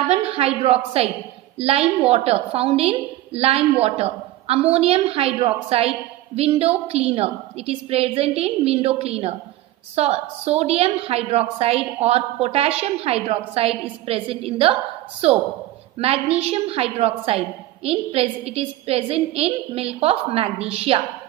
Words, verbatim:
carbon hydroxide, lime water, found in lime water. Ammonium hydroxide, window cleaner, it is present in window cleaner. So, sodium hydroxide or potassium hydroxide is present in the soap. Magnesium hydroxide, in pres it is present in milk of magnesia.